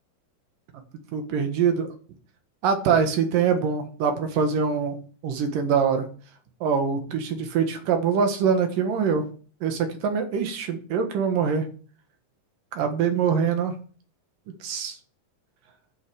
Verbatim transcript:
Foi perdido. Ah, tá. Esse item é bom. Dá pra fazer um, uns itens da hora. Ó, o Twisted Fate acabou vacilando aqui e morreu. Esse aqui também. Ixi, eu que vou morrer. Acabei morrendo. Ó. Putz.